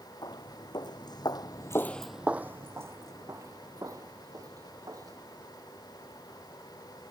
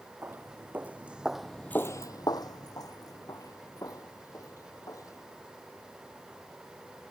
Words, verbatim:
(no speech)